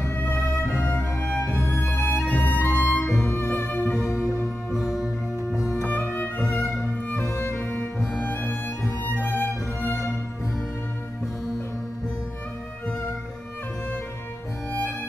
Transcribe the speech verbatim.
(no speech)